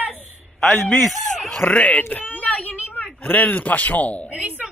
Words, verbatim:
Almis Red. No, you need more. Red Passion.